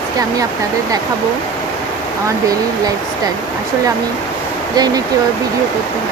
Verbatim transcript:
আজকে আমি আপনাদের দেখাবো আমার ডেইলি লাইফস্টাইল। আসলে আমি জানি না কীভাবে ভিডিও করতে হয়।